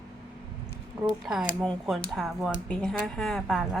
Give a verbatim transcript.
รูปถ่ายมงคลถาวรปีห้าห้าปานละ